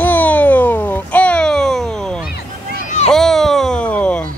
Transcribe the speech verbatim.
Oh! Oh! Oh!